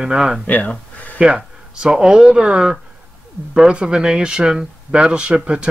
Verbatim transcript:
on. Yeah. Yeah. So older, Birth of a Nation, Battleship Potemkin.